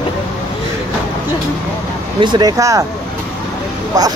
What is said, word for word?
Miss Reka.